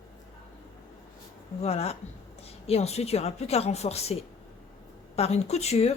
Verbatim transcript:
Voilà. Et ensuite, il n'y aura plus qu'à renforcer par une couture